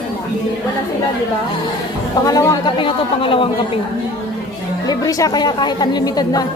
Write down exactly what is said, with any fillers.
Wala sila, di ba? Pangalawang kape na to, pangalawang kape. Libre siya kaya kahit unlimited na.